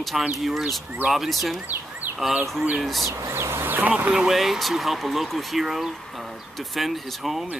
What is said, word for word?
Time viewers Robinson, uh, who has come up with a way to help a local hero uh, defend his home.